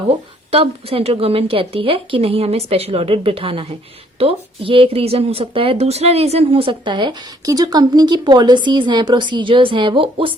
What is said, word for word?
हो तब central government कहती है कि नहीं हमें स्पेशल ऑडिट बिठाना है। तो ये एक रीजन हो सकता है। दूसरा रीजन हो सकता है कि जो कंपनी की पॉलिसीज हैं, प्रोसीजर्स हैं, वो उस